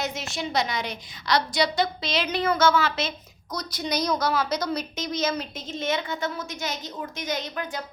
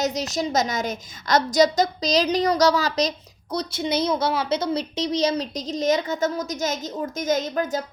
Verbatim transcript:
Organisation बना रहे। अब जब तक पेड़ नहीं होगा वहाँ पे, कुछ नहीं होगा वहाँ पे, तो मिट्टी भी है, मिट्टी की लेयर ख़त्म होती जाएगी, उड़ती जाएगी, पर जब